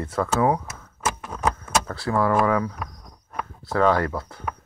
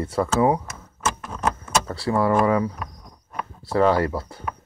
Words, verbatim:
cvaknu, tak si mánovarem se dá hejbat.